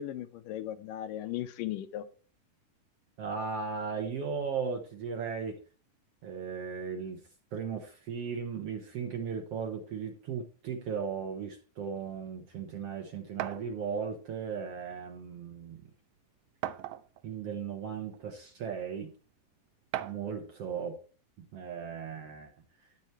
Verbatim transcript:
mi potrei guardare all'infinito. Ah, io ti direi eh, il primo film, il film che mi ricordo più di tutti, che ho visto un centinaia e centinaia di volte, è mm, film del novantasei, molto eh,